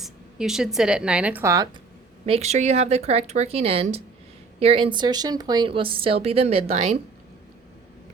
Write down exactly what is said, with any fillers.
you should sit at nine o'clock. Make sure you have the correct working end. Your insertion point will still be the midline.